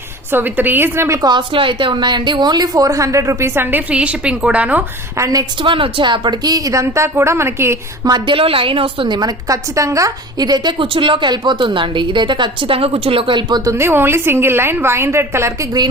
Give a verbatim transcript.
So with reasonable cost లో అయితే ఉన్నాయండి. ఓన్లీ ఫోర్ హండ్రెడ్ రూపీస్ అండి, ఫ్రీ షిప్పింగ్ కూడాను. అండ్ నెక్స్ట్ వన్ వచ్చేప్పటికి ఇదంతా కూడా మనకి మధ్యలో లైన్ వస్తుంది. మనకి ఖచ్చితంగా ఇదైతే కుచ్చుల్లోకి వెళ్ళిపోతుందండి. ఇదైతే ఖచ్చితంగా కుచ్చుల్లోకి వెళ్ళిపోతుంది. Only single line wine red colour కి గ్రీన్